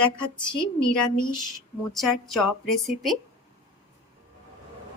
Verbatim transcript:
দেখাচ্ছি নিরামিষ মোচার চপ রেসিপি।